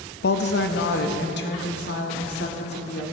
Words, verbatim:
Balthazar nodded and turned in silent acceptance of the